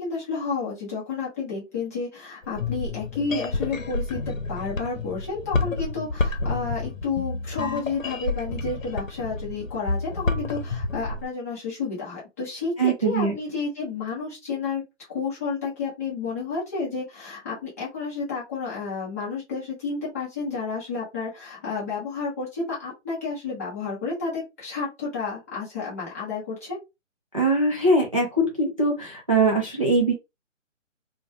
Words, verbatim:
কিন্তু আসলে হওয়া উচিত। যখন আপনি দেখবেন যে আপনি একই আসলে পরিস্থিতিতে বারবার পড়ছেন, তখন কিন্তু আ একটু সহজেভাবে বা নিজের একটু ব্যবসা যদি করা যায়, তখন কিন্তু আ আপনার জন্য আসলে সুবিধা হয়। তো সেক্ষেত্রে একদমই, আপনি যে, এই যে মানুষ চেনার কৌশলটা কি আপনি মনে হয়েছে যে আপনি এখন আসলে তা কোনো আ মানুষদের আসলে চিনতে পারছেন যারা আসলে আপনার আ ব্যবহার করছে বা আপনাকে আসলে ব্যবহার করে তাদের স্বার্থটা আছা মানে আদায় করছে? আ হ্যাঁ, এখন কিন্তু আ আসলে এই বি